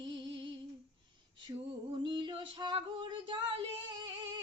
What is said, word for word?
শুনিল সাগর জলে